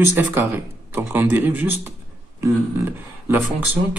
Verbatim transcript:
plus f carré. Donc on dérive juste la fonction